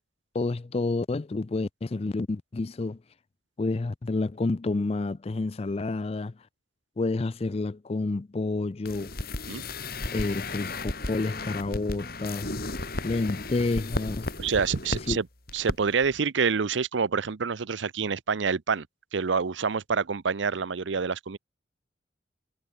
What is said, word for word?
todo es todo, tú puedes hacerle un guiso, puedes hacerla con tomates, ensalada, puedes hacerla con pollo, eh, frijoles, caraotas, lentejas, O sea, se, se- así. se- se podría decir que lo uséis como, por ejemplo, nosotros aquí en España el pan, que lo usamos para acompañar la mayoría de las comidas.